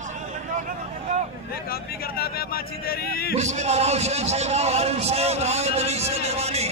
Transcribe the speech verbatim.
काफी करता पे माची तेरी